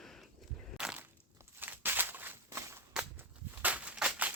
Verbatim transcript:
(no speech)